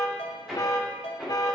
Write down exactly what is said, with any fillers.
(no speech)